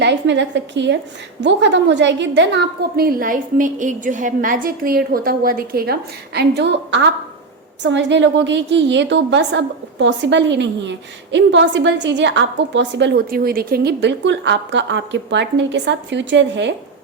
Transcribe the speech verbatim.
Life में रख रखी है वो खत्म हो जाएगी, देन आपको अपनी लाइफ में एक जो है मैजिक क्रिएट होता हुआ दिखेगा। एंड जो आप समझने लगोगे कि ये तो बस अब पॉसिबल ही नहीं है, इम्पॉसिबल चीजें आपको पॉसिबल होती हुई दिखेंगी। बिल्कुल आपका आपके पार्टनर के साथ फ्यूचर है,